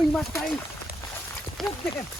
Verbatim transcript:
মাছ পাই দেখেন